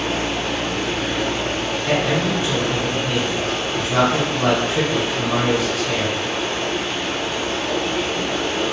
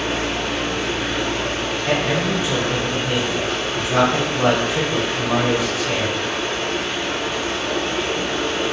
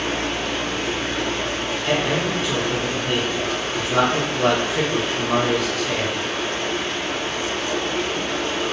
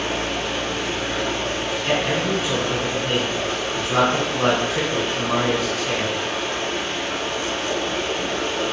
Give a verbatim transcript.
At every jolt of the vehicle, a drop of blood trickled from Mario's tail.